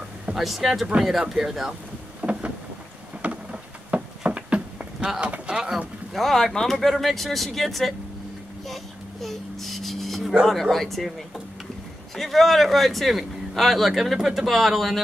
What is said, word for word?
I'm just gonna have to bring it up here, though. Uh-oh, uh-oh. Alright, Mama better make sure she gets it. She brought it right to me. She brought it right to me. Alright, look, I'm gonna put the bottle in there.